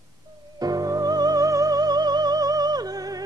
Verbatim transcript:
(no speech)